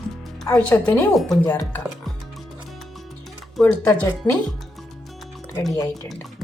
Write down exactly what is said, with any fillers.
ആവശ്യത്തിന് ഉപ്പും ചേർക്കാം. വെളുത്ത ചട്നി റെഡി ആയിട്ടുണ്ട്.